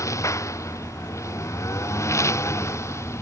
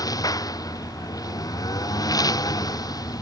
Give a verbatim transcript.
(no speech)